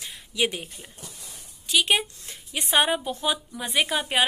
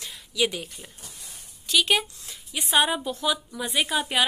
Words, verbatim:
ये देख लें, ठीक है। ये सारा बहुत मजे का प्यारा